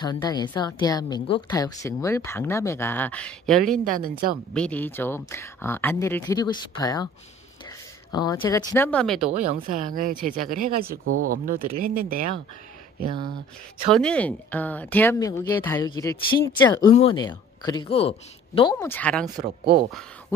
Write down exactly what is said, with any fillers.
전당에서 대한민국 다육식물 박람회가 열린다는 점 미리 좀 어, 안내를 드리고 싶어요. 어, 제가 지난밤에도 영상을 제작을 해가지고 업로드를 했는데요. 어, 저는 어, 대한민국의 다육이를 진짜 응원해요. 그리고 너무 자랑스럽고